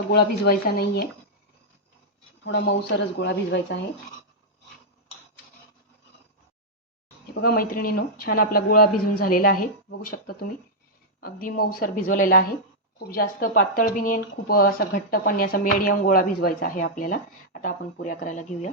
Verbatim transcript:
गोळा भिजवायचा नाही आहे, थोडा मऊसरच गोळा भिजवायचा आहे। हे बघा मैत्रिणींनो, छान आपला गोळा भिजून झालेला आहे, बघू शकता तुम्ही, अगदी मऊसर भिजवलेला आहे। खूप जास्त पातळ बी नाही, खूप असा घट्ट पण नाही, असा मीडियम गोळा भिजवायचा आहे आपल्याला। आता आपण पुऱ्या करायला घेऊया।